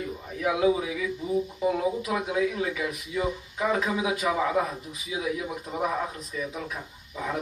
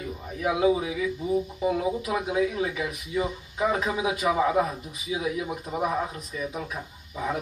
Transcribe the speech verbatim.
ayaa la wareegay buug oo loogu talagalay in la gaarsiiyo qaar ka mid ah jaamacadaha dugsiyada iyo maktabadaha akhriska ee dalka.